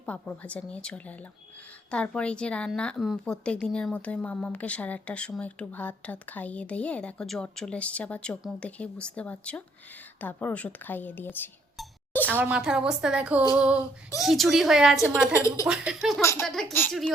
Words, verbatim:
পাঁপড় ভাজা নিয়ে চলে এলাম। তারপর এই যে রান্না প্রত্যেক দিনের মতোই মাম্মামকে সাড়ে আটটার সময় একটু ভাত টাত খাইয়ে দিয়ে, দেখো জ্বর চলে এসছে আবার, চোখ মুখ দেখেই বুঝতে পারছো। তারপর ওষুধ খাইয়ে দিয়েছি। আমার মাথার অবস্থা দেখো, খিচুড়ি হয়ে আছে মাথার উপর, মাথাটা খিচুড়ি।